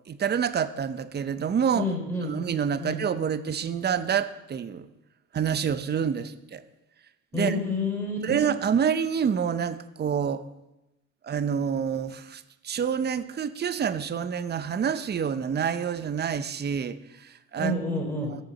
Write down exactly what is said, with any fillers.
至らなかったんだけれどうんも、その海の中で溺れて死んだんだっていう話をするんですって。うん。うで、それがあーん。まりにもなんかこう、あのー少年、きゅうさいの少年が話すような内容じゃないし、うんあうんうん。の